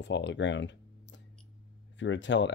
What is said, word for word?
fall to the ground. If you were to tell it